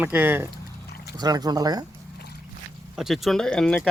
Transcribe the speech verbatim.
మనకి ఒకసారి చూడాలిగా ఆ చిచ్చు ఉండే ఎన్ని